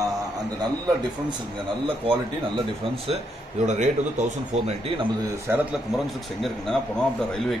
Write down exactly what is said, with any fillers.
அந்த நல்ல டிஃபரன்ஸ் இருக்குங்க, நல்ல குவாலிட்டி, நல்ல டிஃபரன்ஸ். இதோட ரேட் வந்து தௌசண்ட் ஃபோர் நைன்டி. நமது சேலத்தில் குமரன் சில்க்ஸ் எங்கே இருக்குன்னா பொனவாப்பட்ட ரயில்வே